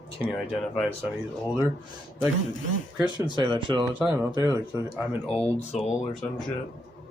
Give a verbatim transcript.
Can you identify somebody who's older? Like, Christians say that shit all the time, don't they? Like, I'm an old soul or some shit.